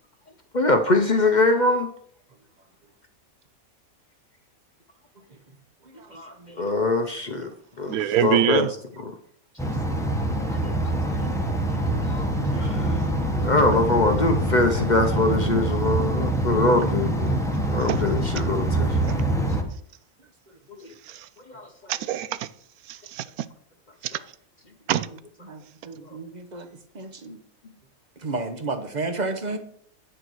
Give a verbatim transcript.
We got a preseason game on? Oh, uh, shit. Yeah, N B A. I don't know if I want to do fantasy basketball this year, so I'll put it on there. I don't pay that shit no attention. You feel like it's pension. Come on, talking about the fan tracks thing?